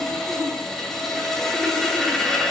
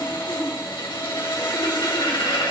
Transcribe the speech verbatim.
(no speech)